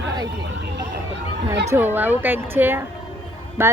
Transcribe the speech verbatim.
હા જો આવું કંઈક છે.